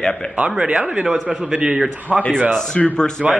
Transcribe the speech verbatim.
Epic. I'm ready. I don't even know what special video you're talking it's about. Super special.